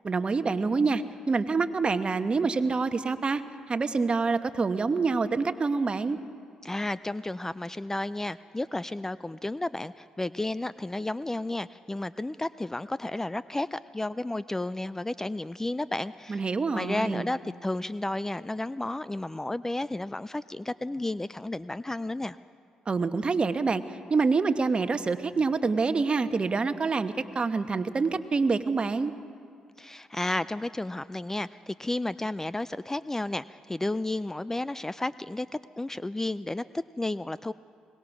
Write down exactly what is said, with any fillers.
Mình đồng ý với bạn luôn á nha. Nhưng mình thắc mắc á bạn là nếu mà sinh đôi thì sao ta? Hai bé sinh đôi là có thường giống nhau về tính cách hơn hông bạn? À, trong trường hợp mà sinh đôi nha, nhất là sinh đôi cùng trứng đó bạn, về gen á, thì nó giống nhau nha, nhưng mà tính cách thì vẫn có thể là rất khác á, do cái môi trường nè và cái trải nghiệm riêng đó bạn. Mình hiểu Ngoài ra nữa rồi. đó thì thường sinh đôi nha, nó gắn bó nhưng mà mỗi bé thì nó vẫn phát triển cá tính riêng để khẳng định bản thân nữa nè. Ừ, mình cũng thấy vậy đó bạn. Nhưng mà nếu mà cha mẹ đối xử khác nhau với từng bé đi ha, thì điều đó nó có làm cho các con hình thành cái tính cách riêng biệt không bạn? À, trong cái trường hợp này nha, thì khi mà cha mẹ đối xử khác nhau nè, thì đương nhiên mỗi bé nó sẽ phát triển cái cách ứng xử riêng để nó thích nghi hoặc là thu